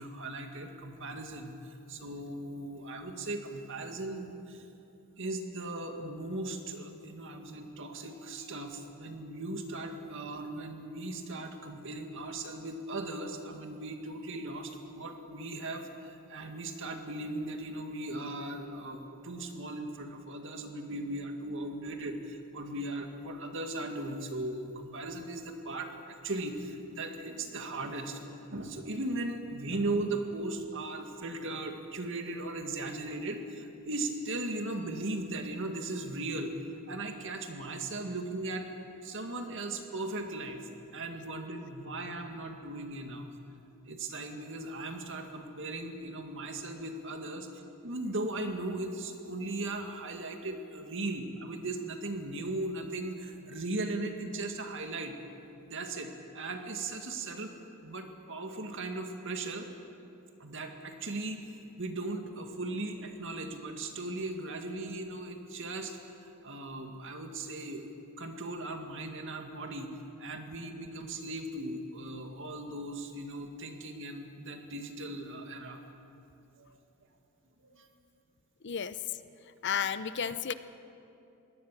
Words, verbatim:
You highlighted comparison. So I would say comparison is the most, uh, you know, I would say toxic stuff. When you start, uh, when we start comparing ourselves with others, I mean, we totally lost what we have, and we start believing that you know we are uh, too small in front of others, or maybe we are too outdated. What we are, what others are doing. So comparison is the part actually that it's the hardest. So even when we know the posts are filtered, curated, or exaggerated, we still, you know, believe that you know this is real. And I catch myself looking at someone else's perfect life and wondering why I'm not doing enough. It's like because I'm start comparing, you know, myself with others, even though I know it's only a highlighted reel. I mean, there's nothing new, nothing real in it. It's just a highlight. That's it. And it's such a subtle but powerful kind of pressure that actually we don't uh, fully acknowledge, but slowly and gradually, you know, it just, uh, I would say, control our mind and our body, and we become slave to uh, all those, you know, thinking and that digital uh, era. Yes, and we can say